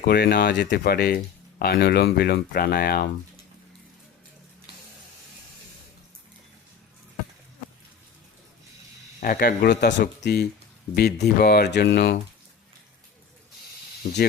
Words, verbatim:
করে নেওয়া যেতে পারে অনুলোম বিলোম প্রাণায়াম। একাগ্রতা শক্তি বৃদ্ধি পাওয়ার জন্য যে